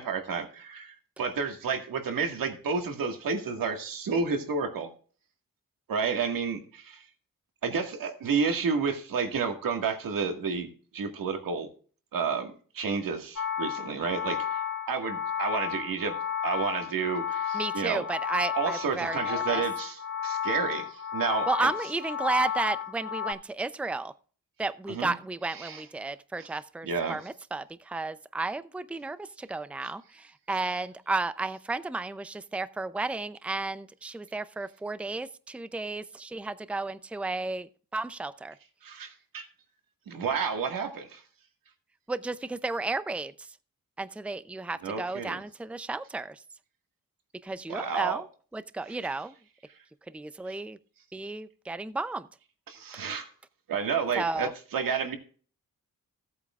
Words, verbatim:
hard time. But there's like, what's amazing, like both of those places are so historical, right? I mean, I guess the issue with like, you know, going back to the, the geopolitical uh, changes recently, right? Like I would, I want to do Egypt. I want to do, me too, you know, but I, all I'm sorts of countries nervous. that it's scary. Now, well, I'm even glad that when we went to Israel, that we mm-hmm. got, we went when we did for Jasper's yeah. bar mitzvah, because I would be nervous to go now. And uh, I have a friend of mine was just there for a wedding, and she was there for four days, two days. She had to go into a bomb shelter. Wow. What happened? Well, just because there were air raids. And so they, you have to okay. go down into the shelters because you wow. don't know what's go, you know, it, you could easily be getting bombed. I know, like, so, that's like at a